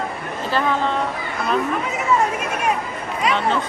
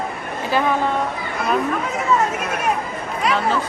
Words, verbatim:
এটা হলো আমার রান্নার